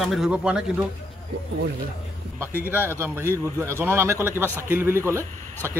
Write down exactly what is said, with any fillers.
আমি ধৰিব পৰা নাই কিন্তু বাকীকেইটা এজন এজনৰ নামে ক'লে কিবা চাকিল বুলি ক'লে চাকিল